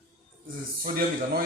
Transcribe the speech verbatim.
sodium ethanol